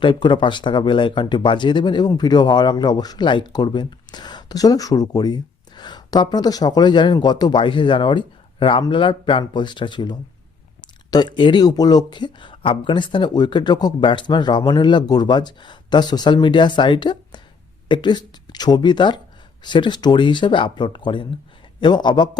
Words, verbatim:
Subscribe করে পাশে থাকা বেল আইকনটি বাজিয়ে দেবেন এবং ভিডিও ভালো লাগলে অবশ্যই লাইক করবেন। তো চলুন শুরু করি। তো আপনারা তো সকলেই জানেন গত বাইশে জানুয়ারি রামলালার প্রাণ প্রতিষ্ঠা ছিল। তো এরই উপলক্ষে আফগানিস্তানের উইকেটরক্ষক ব্যাটসম্যান রহমানুল্লাহ গুরবাজ তার সোশ্যাল মিডিয়া সাইটে একটি ছবি তার সেটা স্টোরি হিসেবে আপলোড করেন এবং অবাক